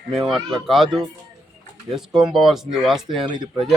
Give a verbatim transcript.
మేము అట్లా కాదు, ఎస్కోం పోవాల్సింది వాస్తవం. ఇది ప్రజా